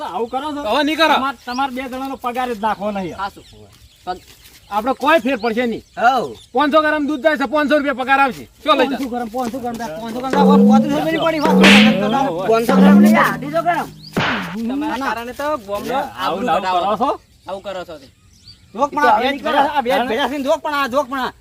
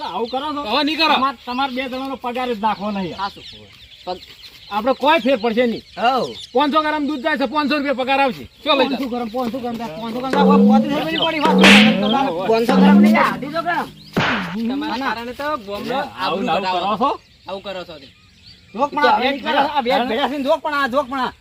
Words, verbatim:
આવું કરો છો હવે નહીં કરો તમારે બે જણાનો પગાર જ નાખવો નહીં આપડે કોઈ ફેર પડશે નહીં પાંચસો ગ્રામ દૂધ જાય છે પાંચસો રૂપિયા પગાર આવશે શું લઈ પાંચસો ગ્રામ પાંચસો ગ્રામ પાંચસો ગ્રામ પાંચસો ગ્રામ તમારા કારણે તો આવું કરો છો આવું કરો છો જોક પણ આ ભેડા છે જોક પણ આ જોક પણ